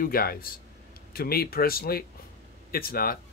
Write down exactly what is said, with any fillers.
you guys. To me personally, it's not.